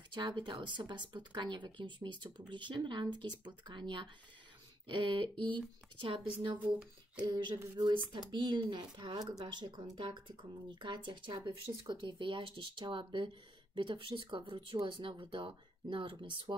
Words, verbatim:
Chciałaby ta osoba spotkania w jakimś miejscu publicznym, randki, spotkania yy, i chciałaby znowu, yy, żeby były stabilne, tak, Wasze kontakty, komunikacja. Chciałaby wszystko tutaj wyjaśnić, chciałaby, by to wszystko wróciło znowu do normy. Słońce.